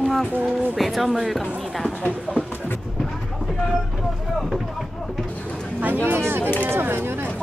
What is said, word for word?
하고 매점을 갑니다. 안녕히 시그니처 메뉴래.